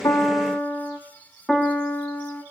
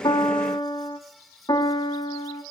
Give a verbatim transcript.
(no speech)